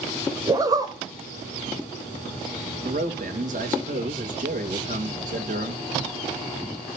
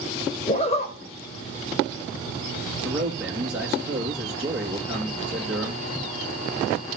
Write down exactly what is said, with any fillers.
The rope ends, I suppose, as Jerry will come, said Durham.